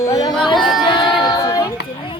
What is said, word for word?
Walang